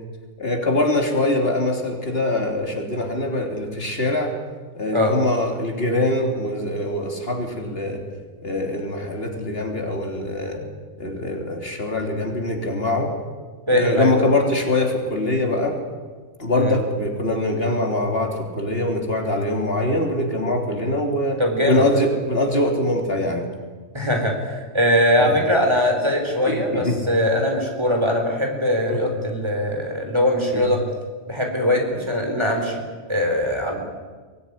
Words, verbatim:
آه، كبرنا شوية بقى مثلا كده، شدينا حالنا بقى في الشارع، آه، اللي اه. هما الجيران وز- وأصحابي في ال- آه، المحلات اللي جنبي أو ال- ال- ال- الشوارع اللي جنبي بنتجمعوا. آه، ايوه لما ايوه. كبرت شوية في الكلية بقى، برضك امم. كنا بنتجمع مع بعض في الكلية ونتوعد على يوم معين وبنتجمعوا كلنا طب جامد وبنقضي ده. بنقضي وقت ممتع يعني. آه، على فكرة أنا زيك شوية، بس آه، أنا مش كورة بقى. أنا بحب رياضة ال- اللي هو مش رياضة. بحب هواية مثلا إن أنا أمشي آه، على